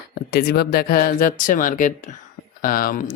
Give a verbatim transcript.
তেজি ভাব দেখা যাচ্ছে, মার্কেট